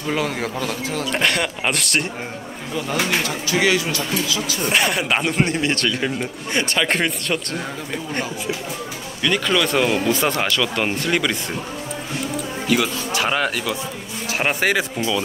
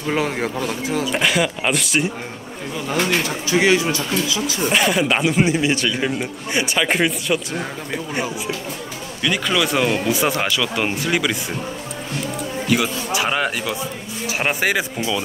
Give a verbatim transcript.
불러오는 게 바로 낚시쳐가지고. 아저씨? 네. 이거 나눔님이 즐겨 입으면 자크미스 셔츠. 나눔님이 즐겨 입는 자크미스 셔츠? 네, 약간 입어보려고. 유니클로에서 못 사서 아쉬웠던 슬리브리스. 이거 자라 이거 자라 세일에서 본 거